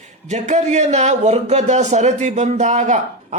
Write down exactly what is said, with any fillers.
ಜಕರ್ಯನ ವರ್ಗದ ಸರತಿ ಬಂದಾಗ